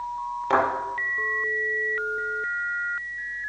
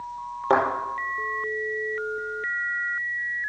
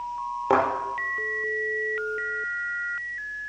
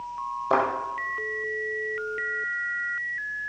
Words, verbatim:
(no speech)